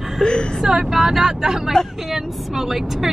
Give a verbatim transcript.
So I found out that my hands smell like turkey.